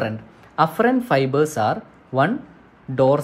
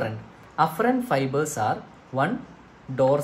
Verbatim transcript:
Afferent fibers are one dorsal